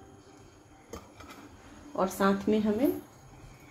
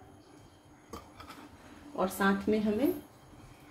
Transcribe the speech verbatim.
और साथ में हमें